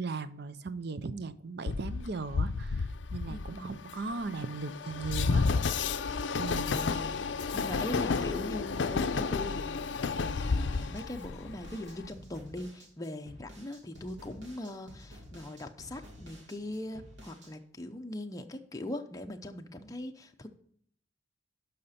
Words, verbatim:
làm rồi xong về tới nhà cũng bảy tám giờ á, nên là cũng không có làm được gì nhiều á. Mấy cái bữa mà ví dụ như trong tuần đi về rảnh á, thì tôi cũng uh, ngồi đọc sách này kia, hoặc là kiểu nghe nhạc các kiểu á, để mà cho mình cảm thấy thực